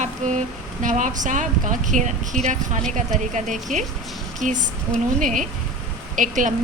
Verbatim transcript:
आप नवाब साहब का खीरा खीरा खाने का तरीका देखिए कि उन्होंने एक लंबा